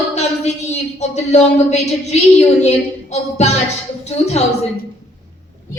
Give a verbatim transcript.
comes the eve of the long-awaited reunion of batch of two thousand.